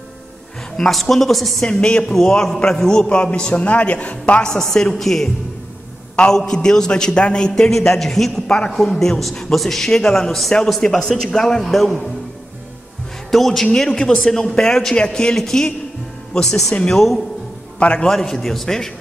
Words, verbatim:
Mas quando você semeia para o órfão, para a viúva, para a missionária, passa a ser o quê? Algo que Deus vai te dar na eternidade, rico para com Deus. Você chega lá no céu, você tem bastante galardão. Então o dinheiro que você não perde é aquele que você semeou para a glória de Deus. Veja.